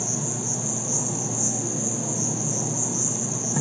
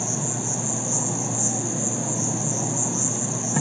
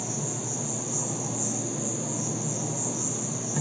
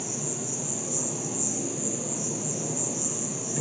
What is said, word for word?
(no speech)